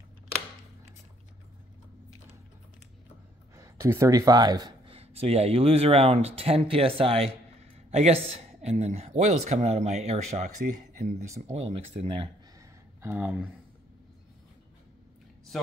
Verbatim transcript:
to thirty-five. So yeah, you lose around ten P S I, I guess, and then oil's coming out of my air shock, see? And there's some oil mixed in there. Um,